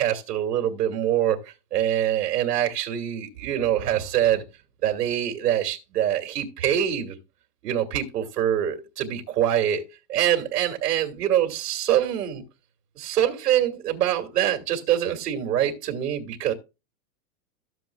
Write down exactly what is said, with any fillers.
forecasted a little bit more, and, and actually, you know, has said that they that that he paid, you know, people for to be quiet, and and and you know, some something about that just doesn't seem right to me because